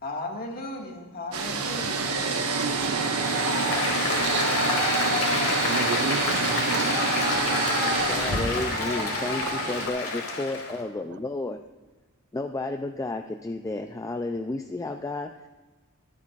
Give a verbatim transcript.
Hallelujah. Amen. Thank you for that report of the Lord. Nobody but God could do that. Hallelujah. We see how God